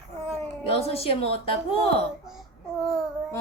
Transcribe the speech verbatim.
여섯 시에 먹었다고?